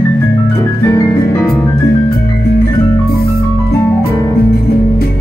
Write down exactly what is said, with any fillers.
(no speech)